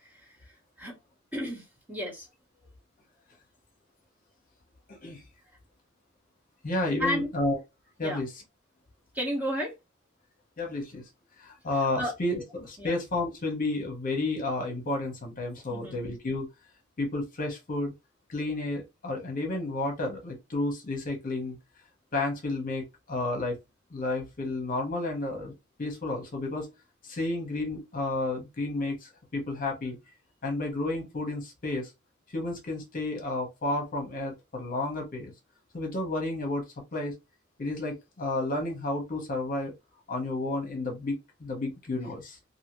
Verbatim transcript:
Yes. Yeah, even And uh, yeah, yeah, please. can you go ahead? Yeah, please, please. Uh, Uh, space yeah. space farms will be very uh, important sometimes. So they will give people fresh food, clean air, or, and even water. Like through recycling, plants will make uh, life life will normal and uh, peaceful also. Because seeing green uh, green makes people happy, and by growing food in space, humans can stay uh, far from Earth for longer periods. So without worrying about supplies, it is like uh, learning how to survive on your own in the big the big universe.